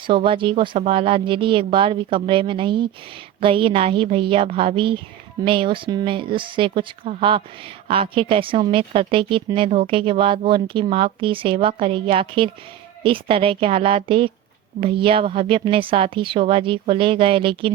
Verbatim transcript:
शोभा जी को संभाला। अंजलि एक बार भी कमरे में नहीं गई, ना ही भैया भाभी में उसमें उससे कुछ कहा। आखिर कैसे उम्मीद करते कि इतने धोखे के बाद वो उनकी माँ की सेवा करेगी। आखिर इस तरह के हालात देख भैया भाभी अपने साथ ही शोभा जी को ले गए, लेकिन